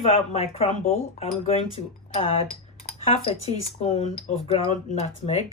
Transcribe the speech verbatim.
Out my crumble, I'm going to add half a teaspoon of ground nutmeg,